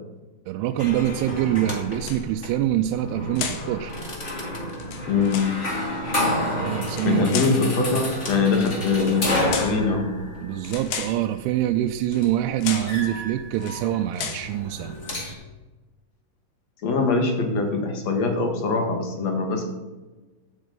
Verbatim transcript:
الرقم ده متسجل باسم كريستيانو من سنة ألفين وستاشر. من ألفين وستاشر يعني دخل رافينيا بالظبط. اه رافينيا جه في سيزون واحد مع هانز فليك تساوى مع عشرين مساهمة. انا ماليش في ال- في الاحصائيات او بصراحه، بس لما بس